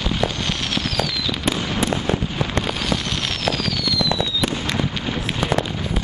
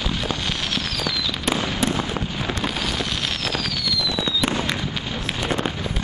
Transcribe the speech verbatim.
(no speech)